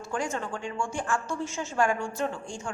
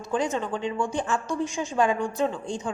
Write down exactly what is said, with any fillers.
করে জনগণের মধ্যে আত্মবিশ্বাস বাড়ানোর জন্য এই ধরনের